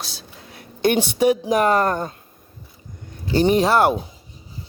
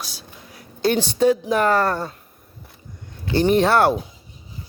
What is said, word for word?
instead na inihaw